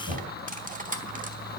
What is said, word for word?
(no speech)